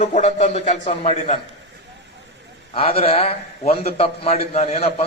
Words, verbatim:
ಕೊಡಂತ ಒಂದು ಕೆಲಸ ಮಾಡಿ ನಾನು. ಆದ್ರೆ ಒಂದು ತಪ್ಪು ಮಾಡಿದ್ ನಾನು ಏನಪ್ಪ